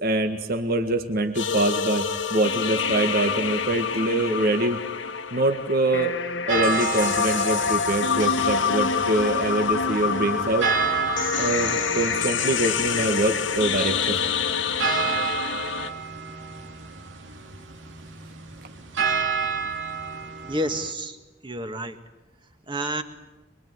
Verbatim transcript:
and some were just meant to pass by, watching the sky darken. I felt uh, ready, not uh, overly confident, but prepared to accept whatever this year brings out, uh, constantly questioning my worth or direction. Yes, you're right. And